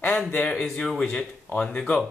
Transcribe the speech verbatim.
and there is your widget on the go.